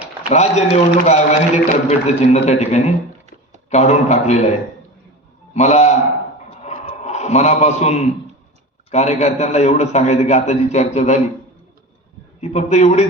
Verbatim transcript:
राज्य निवडणूक आयोगाने ते ट्रम्पेटचं चिन्ह त्या ठिकाणी काढून टाकलेलं आहे. मला मनापासून कार्यकर्त्यांना एवढं सांगायचं की आता जी चर्चा झाली ती फक्त एवढी